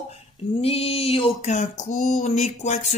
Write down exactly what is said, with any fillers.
ni aucun cours, ni quoi que ce soit.